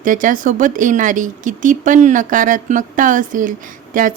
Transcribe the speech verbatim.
त्याच्यासोबत येणारी किती पण नकारात्मकता असेल त्याचा